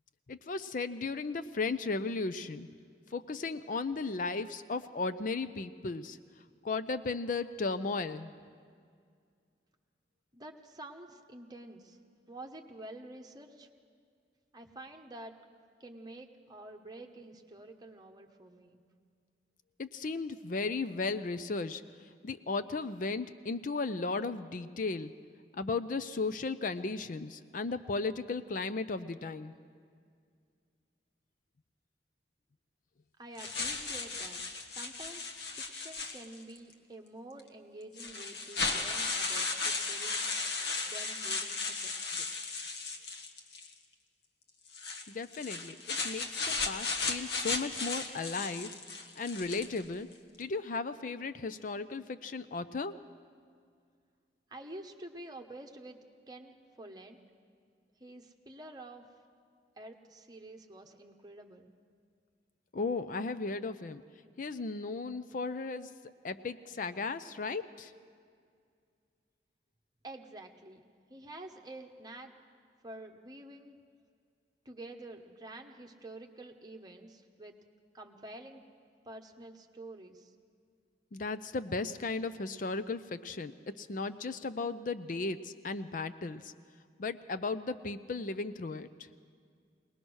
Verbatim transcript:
It was set during the French Revolution, focusing on the lives of ordinary peoples caught up in the turmoil. That sounds intense. Was it well researched? I find that can make or break a historical novel for me. It seemed very well researched. The author went into a lot of detail about the social conditions and the political climate of the time. I appreciate that. Sometimes fiction can be a more engaging way to learn about history than reading a textbook. Definitely, it makes the past feel so much more alive and relatable. Did you have a favorite historical fiction author? I used to be obsessed with Ken Follett. His Pillar of Earth series was incredible. Oh, I have heard of him. He is known for his epic sagas, right? Exactly. He has a knack for weaving together grand historical events with compelling personal stories. That's the best kind of historical fiction. It's not just about the dates and battles, but about the people living through it.